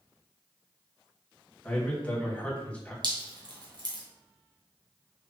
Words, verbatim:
I admit that my heart was pounding.